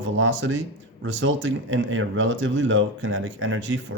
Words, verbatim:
velocity, resulting in a relatively low kinetic energy for